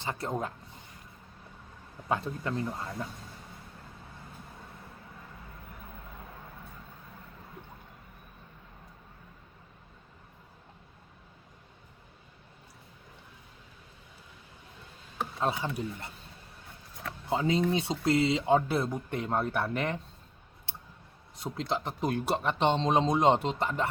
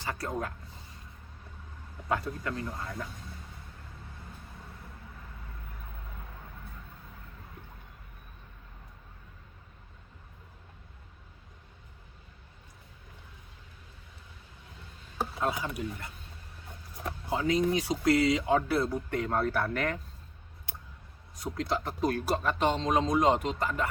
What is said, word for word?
酒がやっぱcho vitamin độ ải nè. Alhamdulillah. Kok ni ni supi order butir mari tanah. Supi tak tentu juga kata mula-mula tu tak ada